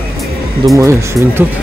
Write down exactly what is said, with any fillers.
Думаю, що він тут.